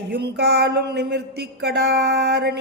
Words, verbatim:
யும் காலும் நிமிர்த்தி கடாரணி